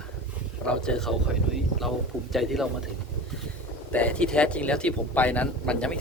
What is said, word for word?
เราเจอเขาข่อยนุ้ยเราภูมิใจที่เรามาถึงแต่ที่แท้จริงแล้วที่ผมไปนั้นมันยังไม่